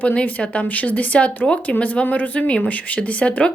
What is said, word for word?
опинився там шістдесят років, ми з вами розуміємо, що в шістдесят років